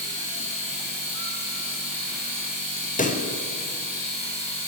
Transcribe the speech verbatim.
(no speech)